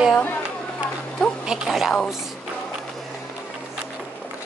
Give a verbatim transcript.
Don't pick your nose.